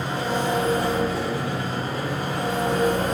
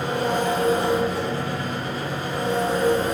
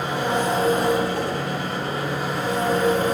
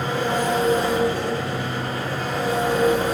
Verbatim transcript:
(no speech)